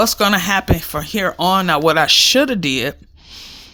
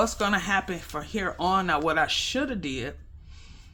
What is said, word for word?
what's going to happen from here on. Now, what I should have did